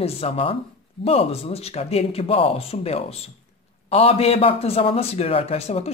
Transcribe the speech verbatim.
zaman bağlı hızınız çıkar. Diyelim ki bu A olsun, B olsun. A, B'ye baktığı zaman nasıl görüyor arkadaşlar? Bakın